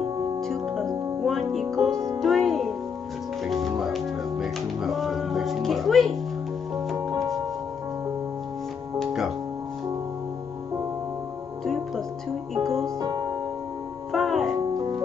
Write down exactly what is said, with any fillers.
two plus one equals three. Let's mix them up. Let's mix them up. Let's mix them Can't up. Wait. Go. Three plus two equals five.